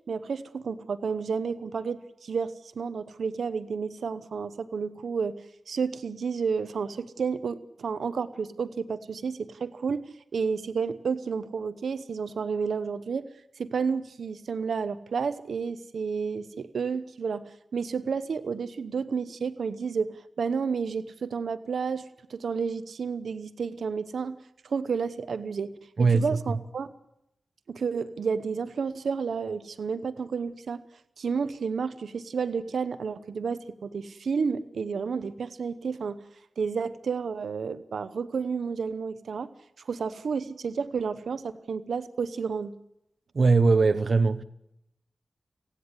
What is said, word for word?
Mais après, je trouve qu'on pourra quand même jamais comparer du divertissement dans tous les cas avec des médecins. Enfin, ça pour le coup, heu, ceux qui disent, heu, enfin ceux qui gagnent au enfin encore plus, OK, pas de souci, c'est très cool et c'est quand même eux qui l'ont provoqué. S'ils en sont arrivés là aujourd'hui, c'est pas nous qui sommes là à leur place et c'est c'est eux qui voilà. Mais se placer au-dessus d'autres métiers quand ils disent, heu: «Bah non, mais j'ai tout autant ma place, je suis tout autant légitime d'exister qu'un médecin», je trouve que là, c'est abusé. Et tu Ouais, c'est vois, ça. quand on voit qu'il y a des influenceurs là, heu, qui sont même pas tant connus que ça, qui montent les marches du festival de Cannes alors que de base c'est pour des films et des vraiment des personnalités, enfin des acteurs, heu, bah, reconnus mondialement et cetera. Je trouve ça fou aussi de se dire que l'influence a pris une place aussi grande. Ouais, ouais, ouais, vraiment.